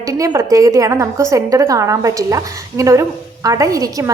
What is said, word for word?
ത്തിൻ്റെയും പ്രത്യേകതയാണ് നമുക്ക് സെൻറ്റർ കാണാൻ പറ്റില്ല, ഇങ്ങനെ ഒരു അടയിരിക്കും.